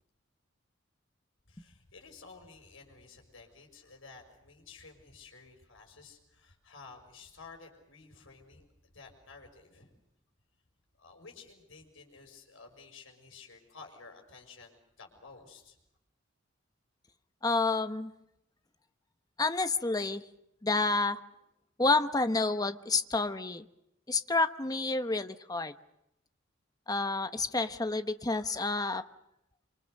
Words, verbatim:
It is only in recent decades that mainstream history classes have started reframing that narrative. Uh, which indigenous uh, nation history caught your attention the most? Um, Honestly, the Wampanoag story struck me really hard, uh, especially because uh,